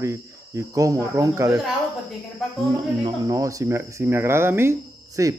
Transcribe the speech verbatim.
y, y como, ronca de... No, no, si me, si me agrada a mí, sí.